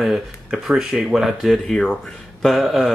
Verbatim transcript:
uh, appreciate what I did here. But uh,